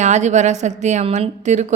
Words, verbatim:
Adiparasakthi Amman திருக்கோ